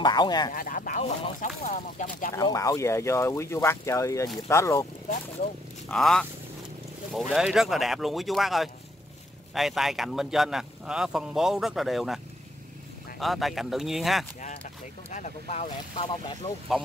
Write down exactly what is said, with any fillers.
bảo nha. Dạ, đảm bảo còn sống một trăm phần trăm luôn. Đảm bảo về cho quý chú bác chơi dịp Tết luôn. Tết luôn. Đó. Bộ đế rất là đẹp luôn quý chú bác ơi. Đây tay cành bên trên nè, đó, phân bố rất là đều nè. Đó, tay cành tự nhiên ha. Dạ, đặc biệt có cái là con bao đẹp, bao bông đẹp luôn. Bông